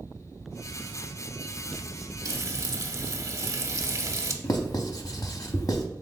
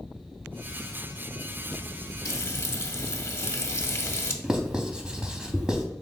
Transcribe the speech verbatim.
(no speech)